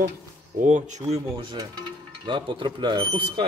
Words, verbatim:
О, чуємо вже, да, потрапляє. Пускай.